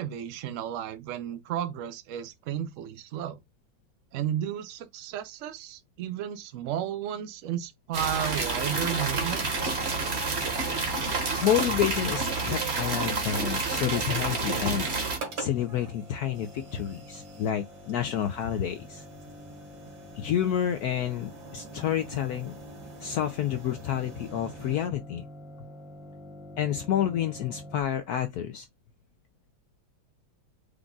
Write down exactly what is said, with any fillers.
motivation alive when progress is painfully slow? And do successes, even small ones, inspire wider movement? Motivation is kept alive by solidarity and celebrating tiny victories like national holidays. Humor and storytelling soften the brutality of reality, and small wins inspire others.